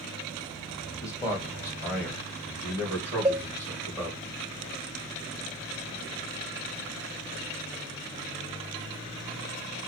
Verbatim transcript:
This box is iron. You never trouble yourself about it.